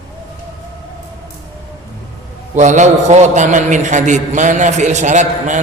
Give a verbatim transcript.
Walau khotaman min hadid, mana fi'il syarat, mana